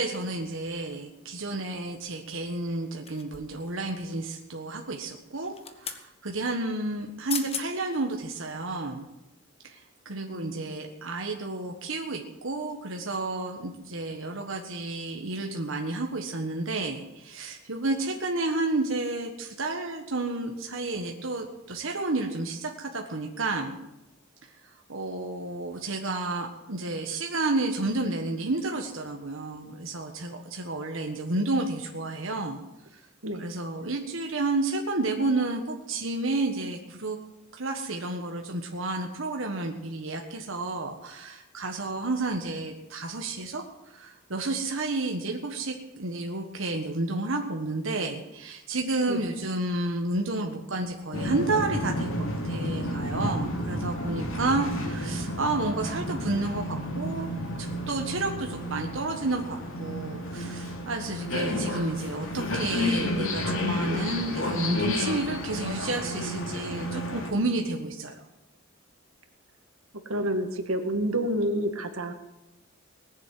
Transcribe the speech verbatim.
저는 이제 기존에 제 개인적인 뭐 이제 온라인 비즈니스도 하고 있었고, 그게 한, 한 팔 년 정도 됐어요. 그리고 이제 아이도 키우고 있고, 그래서 이제 여러 가지 일을 좀 많이 하고 있었는데, 요번에 최근에 한 이제 두 달 좀 사이에 이제 또, 또 새로운 일을 좀 시작하다 보니까, 어, 제가 이제 시간이 점점 내는 게 힘들어지더라고요. 그래서 제가, 제가 원래 이제 운동을 되게 좋아해요. 네. 그래서 일주일에 한 세 번, 네 번은 꼭 짐에 이제 그룹 클래스 이런 거를 좀 좋아하는 프로그램을 미리 예약해서 가서 항상 이제 다섯 시에서 여섯 시 사이 이제 일곱 시 이제 이렇게 이제 운동을 하고 오는데, 지금 네. 요즘 운동을 못 간 지 거의 한 달이 다 되고 돼가요. 그러다 보니까 아 뭔가 살도 붓는 것 같고 또 체력도 좀 많이 떨어지는 것 같고, 그래서 이게 지금 이제 어떻게 내가 좋아하는 내가 운동 취미를 계속 유지할 수 있을지 조금 고민이 되고 있어요. 어, 그러면 지금 운동이 가장